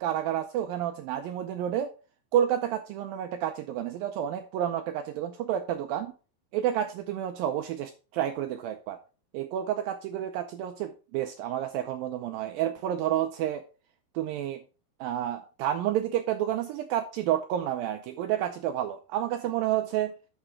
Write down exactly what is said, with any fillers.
কারাগার আছে, ওখানে হচ্ছে নাজিমউদ্দিন রোডে কলকাতা কাচ্চিঘর নামে একটা কাচ্চির দোকান আছে, এটা হচ্ছে অনেক পুরানো একটা কাচ্চির দোকান, ছোট একটা দোকান। এটা কাচ্চিতে তুমি হচ্ছে অবশ্যই ট্রাই করে দেখো একবার। এই কলকাতা কাচ্চিঘরের কাচ্চিটা হচ্ছে বেস্ট আমার কাছে এখন পর্যন্ত মনে হয়। এরপরে ধরো হচ্ছে তুমি ধানমন্ডির দিকে একটা দোকান আছে যে কাচ্চি ডট কম নামে আর কি, ওইটা কাচ্চিটা ভালো আমার কাছে মনে হচ্ছে।